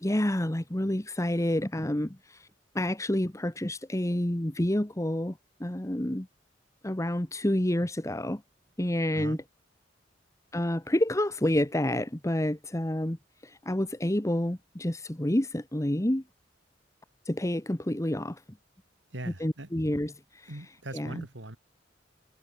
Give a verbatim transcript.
Yeah, like, really excited, um, I actually purchased a vehicle, um, around two years ago, Mhm. and uh, pretty costly at that, but, um, I was able just recently to pay it completely off Yeah, within that two years. mm, that's Yeah. wonderful, I'm